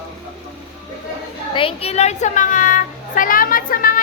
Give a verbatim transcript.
Thank you, Lord, sa mga, salamat sa mga